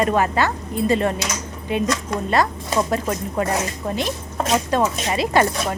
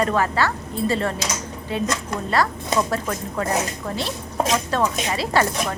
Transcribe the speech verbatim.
తరువాత ఇందులోనే రెండు స్పూన్ల కొబ్బరి పొడిని కూడా వేసుకొని మొత్తం ఒకసారి కలుపుకోండి.